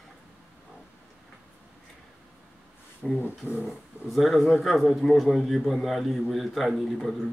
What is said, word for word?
Вот. Заказывать можно либо на Алиевой или Тане, либо другие.